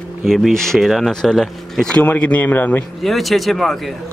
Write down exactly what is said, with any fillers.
ये भी शेरा नस्ल है। इसकी उम्र कितनी है इमरान भाई? ये छः छः माह के है।